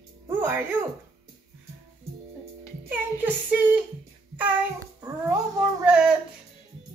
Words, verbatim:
Who are you? Can't you see I'm Robo Red?